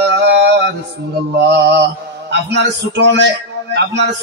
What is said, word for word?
রাসূলুল্লাহ আপনার ছোট আপনার